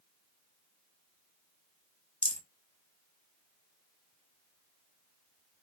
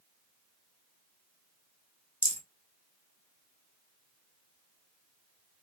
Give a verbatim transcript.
(no speech)